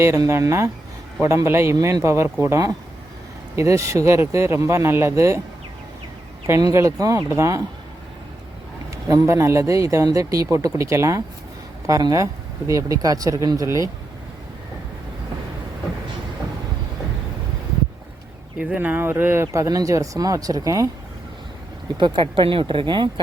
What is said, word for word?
இருந்தோன்னா உடம்புல immune power கூடும். இது சுகருக்கு ரொம்ப நல்லது. பெண்களுக்கும் அப்படி தான் ரொம்ப நல்லது. இதை வந்து டீ போட்டு குடிக்கலாம். பாருங்கள் இது எப்படி காய்ச்சிருக்குன்னு சொல்லி. இது நான் ஒரு பதினஞ்சு வருஷமாக வச்சுருக்கேன். இப்போ கட் பண்ணி விட்டுருக்கேன்.